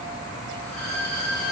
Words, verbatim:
(no speech)